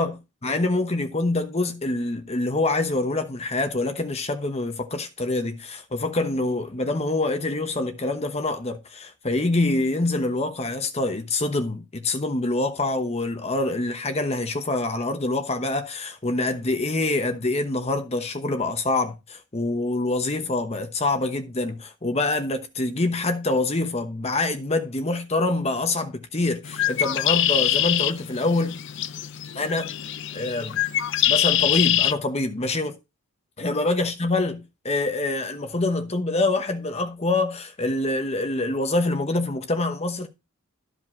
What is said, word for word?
مع ان ممكن يكون ده الجزء ال- اللي هو عايز يوريه لك من حياته، ولكن الشاب ما بيفكرش بالطريقه دي. بيفكر انه ما دام هو قدر يوصل للكلام ده فانا اقدر. فيجي ينزل الواقع يا اسطى، يتصدم يتصدم بالواقع والحاجه اللي هيشوفها على ارض الواقع بقى. وان قد ايه قد ايه النهارده الشغل بقى صعب، والوظيفه بقت صعبه جدا، وبقى انك تجيب حتى وظيفه بعائد مادي محترم بقى اصعب بكتير. انت النهارده زي ما انت قلت في الاول، انا آه، مثلا طبيب، انا طبيب ماشي. لما باجي اشتغل آه، آه، المفروض ان الطب ده واحد من اقوى ال- ال- ال- الوظائف اللي موجوده في المجتمع المصري.